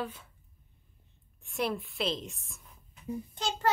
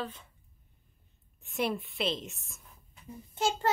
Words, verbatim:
the same face.